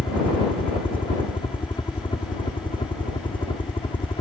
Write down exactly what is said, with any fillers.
(no speech)